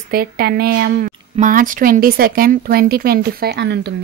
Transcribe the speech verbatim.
Ten ఏ ఎం March twenty second twenty twenty five అని ఉంటుంది.